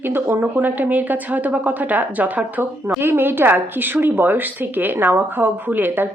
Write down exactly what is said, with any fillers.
কিন্তু অন্য কোনো একটা মেয়ের কাছে হয়তো বা কথাটা যথার্থ নয়। যে মেয়েটা কিশোরী বয়স থেকে নাওয়া খাওয়া ভুলে তার